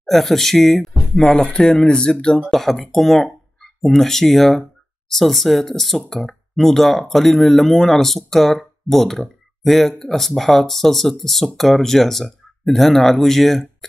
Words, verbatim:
آخر شي معلقتين من الزبدة نضعها بالقمع وبنحشيها صلصة السكر. نوضع قليل من الليمون على سكر بودرة، وهيك أصبحت صلصة السكر جاهزة. ندهنها على الوجه.